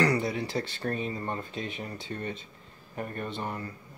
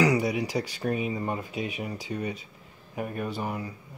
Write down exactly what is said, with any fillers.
that in-text screen, the modification to it, how it goes on